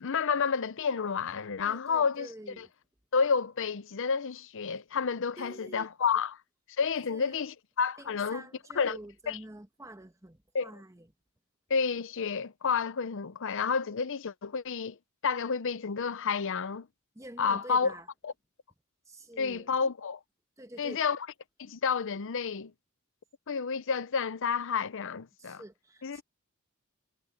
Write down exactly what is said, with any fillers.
慢慢慢慢的变软，然后就是所有北极的那些雪，他们都开始在化，所以整个地球它可能有可能会真的化得很快，对，雪化的会很快，然后整个地球会大概会被整个海洋啊包裹，对，包裹，对对对，所以这样会危及到人类，会危及到自然灾害这样子的。是，其实